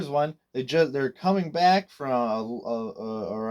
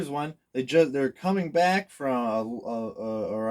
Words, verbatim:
one. They just they're coming back from a, a, a,